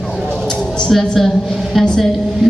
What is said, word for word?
So that's a, that's a